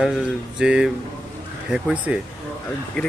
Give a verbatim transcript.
যে হ্যাক হয়েছে এটা